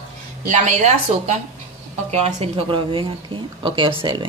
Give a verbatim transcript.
La medida de azúcar, ok, vamos a hacer, yo creo que bien aquí, ok, observen.